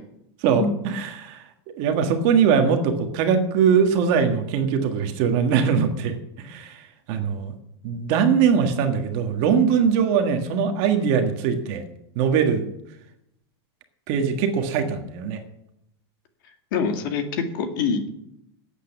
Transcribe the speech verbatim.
そう。やっぱそこにはもっとこう化学素材の研究とかが必要になるので、あの、断念はしたんだけど、論文上はね、そのアイディアについて述べるページ結構割いたんだよね。でもそれ結構いい